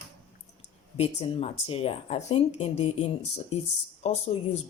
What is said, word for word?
bathing material. I think in the in it's also used